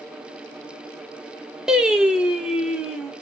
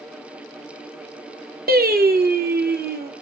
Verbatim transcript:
(no speech)